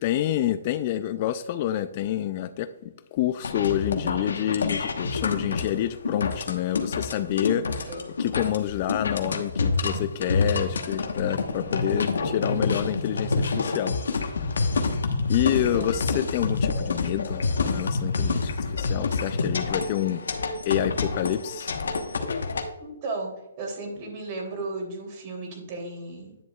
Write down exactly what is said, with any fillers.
Tem, tem, é igual você falou, né? Tem até curso hoje em dia de, eu chamo de engenharia de prompt, né? Você saber que comandos dar na ordem que que você quer, para poder tirar o melhor da inteligência artificial. E você tem algum tipo de medo em relação à inteligência artificial? Você acha que a gente vai ter um A I apocalipse? Então, eu sempre me lembro de um filme que tem